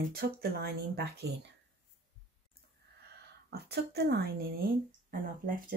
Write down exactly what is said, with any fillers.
and tuck the lining back in. I've tucked the lining in and I've left a